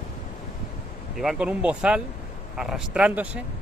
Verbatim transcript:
Y van con un bozal arrastrándose